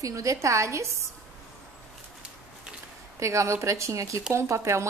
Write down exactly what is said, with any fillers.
Fino detalhes. Vou pegar o meu pratinho aqui com o papel